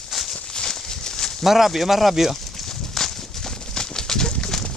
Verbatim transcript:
Más rápido, más rápido.